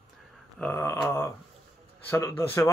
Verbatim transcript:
uh, uh, sa, the